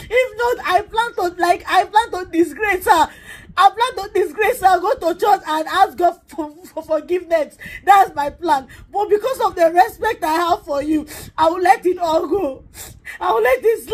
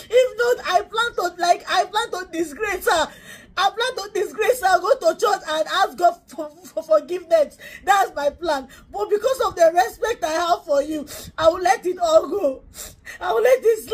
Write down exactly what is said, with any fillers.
If not, I plan to like I plan to disgrace her. I plan to disgrace her, go to church and ask God for, for forgiveness. That's my plan. But because of the respect I have for you, I will let it all go. I will let it